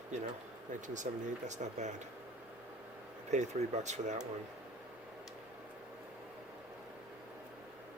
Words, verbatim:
you know, nineteen seventy-eight, that's not bad. I pay three bucks for that one.